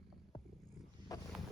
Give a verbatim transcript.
(no speech)